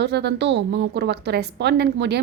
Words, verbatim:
tertentu mengukur waktu respon dan kemudian